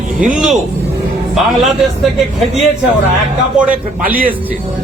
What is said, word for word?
হিন্দু বাংলাদেশ থেকে খেদিয়েছে, ওরা এক কাপড়ে পালিয়ে এসছে।